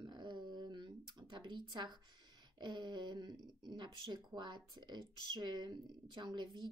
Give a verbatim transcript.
tablicach, na przykład, czy ciągle